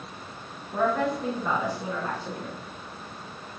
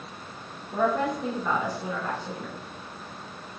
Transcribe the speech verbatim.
Workers leave about as soon or after noon.